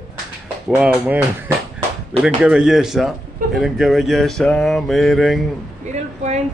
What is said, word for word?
Wow, miren, miren qué belleza. Miren qué belleza. Miren. Miren el puente.